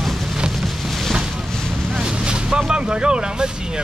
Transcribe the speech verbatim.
棒棒腿够有人要钱的